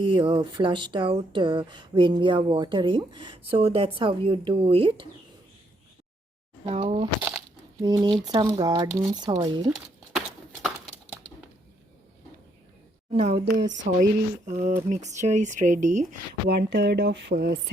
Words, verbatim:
uh, flushed out uh, when we are watering. So that's how you do it. Now we need some garden soil. Now the soil uh, mixture is ready. One third of uh,